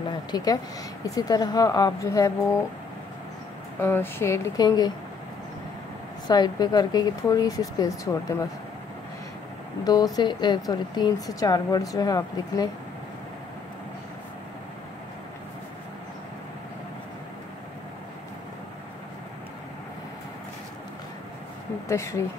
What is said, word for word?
ठीक है। इसी तरह आप जो है वो शेड लिखेंगे साइड पे करके, कि थोड़ी सी स्पेस छोड़ दें, बस दो से सॉरी तीन से चार वर्ड्स जो है आप लिख लें। तशरीह